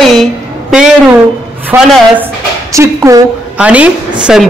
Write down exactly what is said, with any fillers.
पेरू, फणस, चिक्कू आणि संत्री।